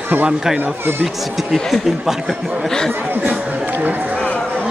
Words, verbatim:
one kind of the big city in Patan. Okay.